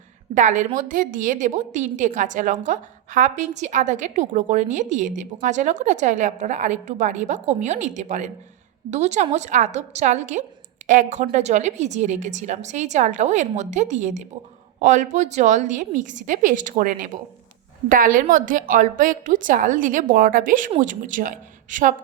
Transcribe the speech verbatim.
ডালের মধ্যে দিয়ে দেব তিনটে কাঁচা লঙ্কা, হাফ ইঞ্চি আদাকে টুকরো করে নিয়ে দিয়ে দেব। কাঁচা লঙ্কাটা চাইলে আপনারা আরেকটু বাড়িয়ে বা কমিয়েও নিতে পারেন। দু চামচ আতপ চালকে এক ঘন্টা জলে ভিজিয়ে রেখেছিলাম, সেই চালটাও এর মধ্যে দিয়ে দেব। অল্প জল দিয়ে মিক্সিতে পেস্ট করে নেব। ডালের মধ্যে অল্প একটু চাল দিলে বড়াটা বেশ মুচমুচে হয়। সব